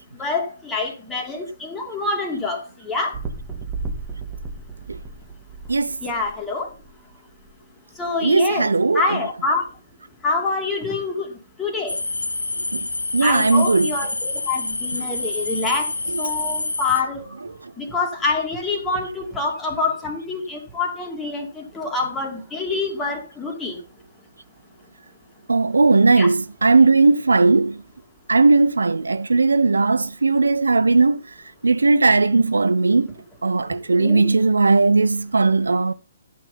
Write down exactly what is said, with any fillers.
work life balance in the modern jobs. Yeah, Yes, yeah, hello. So, yes, yes, hello. hi, how, how are you doing good today? Yeah, I I'm hope good. your day has been a re- relaxed so far because I really want to talk about something important related to our daily work routine. Oh, oh, Yeah. nice. I'm doing fine. I'm doing fine. Actually, the last few days have been a little tiring for me, uh, actually, which is why this con uh,